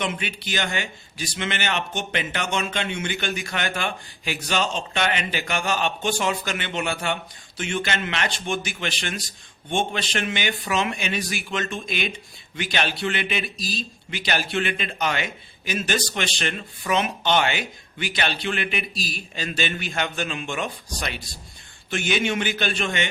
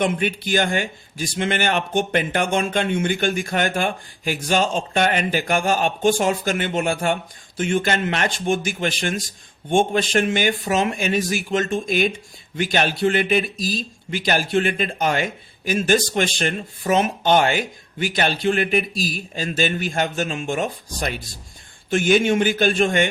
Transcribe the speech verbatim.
Complete किया है, जिसमें मैंने आपको पेंटागन का न्यूमेरिकल दिखाया था, हेक्सा, ऑक्टा एंड डेका का आपको सॉल्व करने बोला था। तो you can match both the questions. वो क्वेश्चन में from n is equal to eight we calculated e, we calculated i. In this question from i we calculated e and then we have the number of sides. तो ये numerical जो है